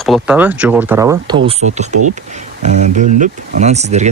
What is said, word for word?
болот дагы, жогору тарабы тогуз сотук болуп бөлүнүп, анан сиздерге